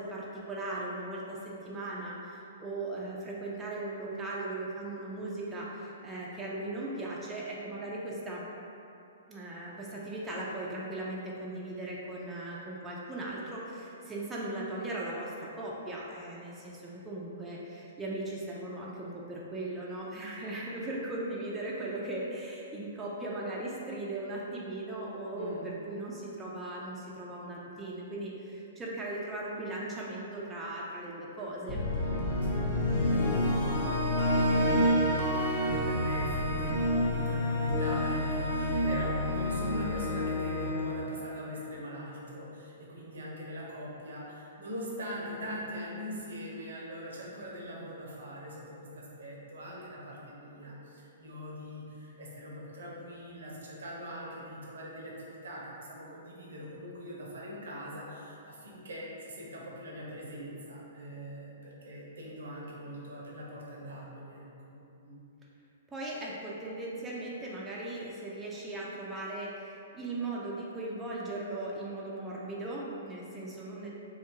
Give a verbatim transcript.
particolare una volta a settimana o eh, frequentare un locale dove fanno una musica eh, che a lui non piace, ecco, magari questa, eh, questa attività la puoi tranquillamente condividere con, uh, con qualcun altro senza nulla togliere alla vostra coppia, eh, nel senso che comunque gli amici servono anche un po' per quello, no? Per condividere quello che in coppia magari stride un attimino o per cui non si trova, non si trova una routine, quindi cercare di trovare un bilanciamento tra, tra le due cose. Nonostante tanti anni insieme, allora c'è ancora del lavoro da fare sotto questo aspetto, anche da parte mia. Io di essere un po' più tranquilla, sto cercando anche di trovare delle attività che possiamo condividere o comunque io da fare in casa affinché si senta proprio la mia presenza, eh, perché tendo anche molto ad aprire la porta e andarmene, ecco. Mm. Poi ecco, tendenzialmente magari se riesci a trovare il modo di coinvolgerlo in modo morbido, nel senso non